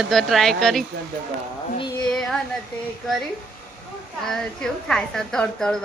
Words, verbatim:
તો ટ્રાય કરી મી એ અને તે કરી શું થાય છે તળ તળ